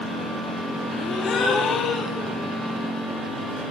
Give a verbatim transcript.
(no speech)